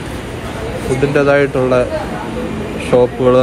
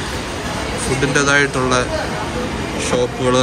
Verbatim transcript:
ഫുഡിൻ്റേതായിട്ടുള്ള ഷോപ്പുകൾ